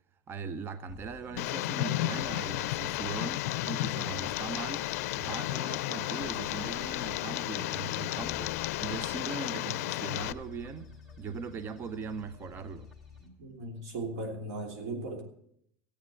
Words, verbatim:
A ver, la cantera del Valencia es muy buena y la afición, incluso cuando está mal, va a todos los partidos y siempre tiene el campo y dentro del campo. Entonces, simplemente con gestionarlo bien, yo creo que ya podrían mejorarlo. Súper, no, eso es lo importante.